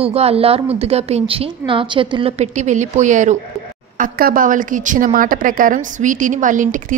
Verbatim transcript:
ఎక్కువగా అల్లారు ముద్దుగా పెంచి నా చేతుల్లో పెట్టి వెళ్ళిపోయారు. అక్కా బావలకి ఇచ్చిన మాట ప్రకారం స్వీటీని వాళ్ళ ఇంటికి